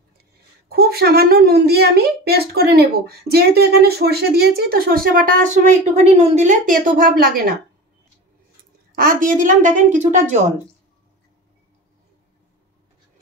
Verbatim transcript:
খুব সামান্য নুন দিয়ে আমি পেস্ট করে নেব। যেহেতু এখানে সর্ষে দিয়েছি তো সর্ষে বাটার সময় একটুখানি নুন দিলে তেতো ভাব লাগে না। আর দিয়ে দিলাম দেখেন কিছুটা জল।